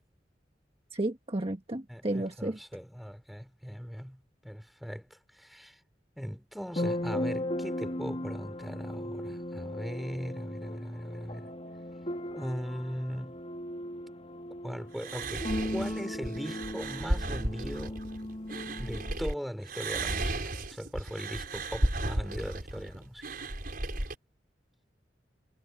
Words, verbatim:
Sí, correcto, Eh, Taylor eh, Swift. Swift. Ok, bien, bien, perfecto. Entonces, a ver, ¿qué te puedo preguntar ahora? A ver, a ver, a ver, a ver, a ver, a ver. Mm, ¿cuál puede? Ok, ¿cuál es el disco más vendido de toda la historia de la música? O sea, ¿cuál fue el disco pop más vendido de la historia de la música?